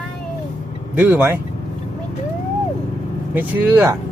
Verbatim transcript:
ดื้อไหมไม่ดื้อไม่เชื่อ